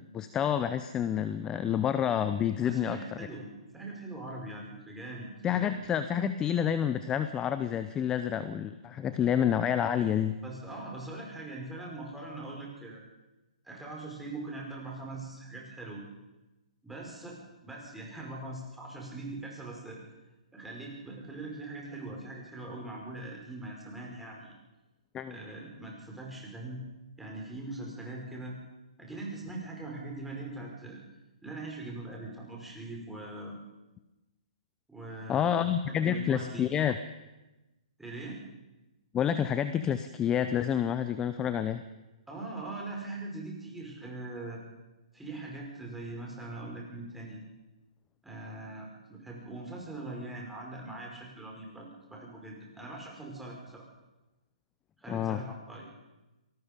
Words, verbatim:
مستوى باحس إن ال اللي برّه بيجذبني في حاجات أكتر يعني. حلوة، في حاجات حلوة عربي على فكرة جامد في يعني. حاجات في حاجات تقيلة دايمًا بتتعمل في العربي زي الفيل الأزرق والحاجات اللي هي من النوعية العالية دي. بس اه بس اقول لك حاجة، يعني فعلا مؤخرا اقول لك آه، اخر عشر سنين ممكن نعد اربع خمس حاجات حلوة. بس بس يعني اربع خمس في عشر سنين دي كارثة. بس خليك خلي بالك في حاجات حلوة، في حاجات حلوة قوي معمولة قديمة زمان يعني. إمم. آه ما تفوتكش فاهم. يعني في مسلسلات كده، اكيد انت سمعت حاجة من الحاجات دي بقى اللي هي بتاعت آه، لا انا عايش في جلباب ابي بتاع نور الشريف و... و... آه، آه، الحاجات ديّة وأحمد وحدي. كلاسيكيات. ايه ليه؟ باقول لك الحاجات دي كلاسيكيات لازم الواحد يكون يتفرّج عليها. اه اه لا في حاجات زي دي كتير آه. في حاجات زي مثلا اقول لك مين تاني. آه كنت بحب ومسلسل الريان علق معايا بشكل رهيب بقى، كنت بحبه جدا. انا بعشق خالد صالح بصراحة. خالد صالح آه. عبقري.